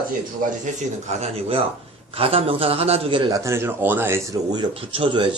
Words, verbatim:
두 가지 셀 수 있는 가산이고요. 가산 명사는 하나 두 개를 나타내주는 어나 s를 오히려 붙여줘야지